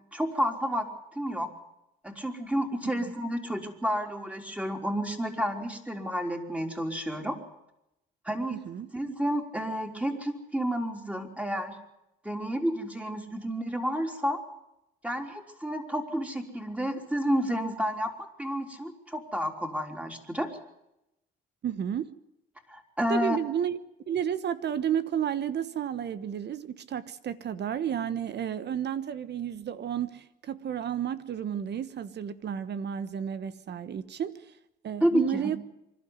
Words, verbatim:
Çok fazla vaktim yok. E, Çünkü gün içerisinde çocuklarla uğraşıyorum. Onun dışında kendi işlerimi halletmeye çalışıyorum. Hı Hani hı. sizin e, catering firmanızın eğer deneyebileceğimiz ürünleri varsa yani hepsini toplu bir şekilde sizin üzerinizden yapmak benim için çok daha kolaylaştırır. Hı hı. Tabii E, biz bunu yapabiliriz. Hatta ödeme kolaylığı da sağlayabiliriz. Üç taksite kadar. Yani e, önden tabii bir yüzde on kapora almak durumundayız. Hazırlıklar ve malzeme vesaire için. E, tabii ki. Bunları yap